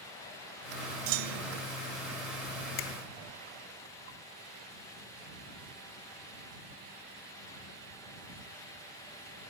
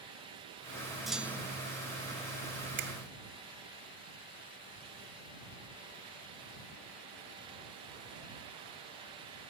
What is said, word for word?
(no speech)